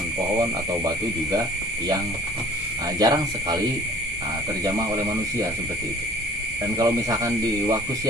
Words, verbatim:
pohon atau batu juga yang uh, jarang sekali uh, terjamah oleh manusia seperti itu. Dan kalau misalkan di waktu siang